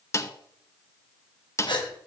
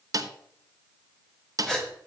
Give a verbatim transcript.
(no speech)